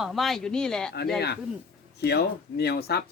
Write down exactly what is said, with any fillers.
ไม่อยู่นี่แหละอันนี้อ่ะเขียวเหนียวซับ